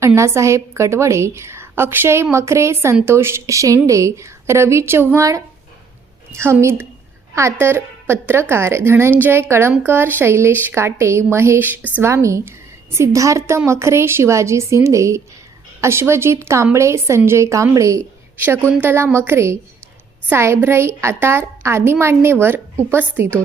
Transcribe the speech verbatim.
अण्णासाहेब कटवडे, अक्षय मखरे, संतोष शेंडे, रवी चव्हाण, हमीद आतर पत्रकार, धनंजय कळमकर, शैलेश काटे, महेश स्वामी, सिद्धार्थ मखरे, शिवाजी शिंदे, अश्वजित कांबळे, संजय कांबळे, शकुंतला मखरे, साहेबराई आतार आदी मान्यवर उपस्थित होते.